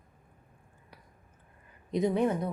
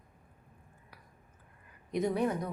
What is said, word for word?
இதுவுமே வந்து